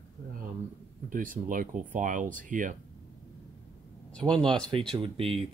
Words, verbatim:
um, do some local files here. So one last feature would be